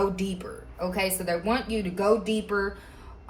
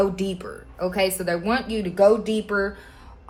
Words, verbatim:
go deeper. Okay, so they want you to go deeper